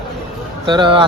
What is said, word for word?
तर